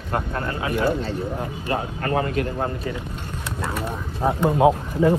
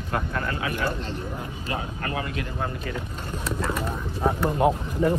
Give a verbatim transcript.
Vâng, anh anh anh giữa, ngay giữa. Rồi, anh qua bên kia đi, anh qua bên kia đi. À, bơm một, đơn